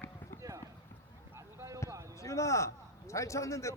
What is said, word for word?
지은아 잘 쳤는데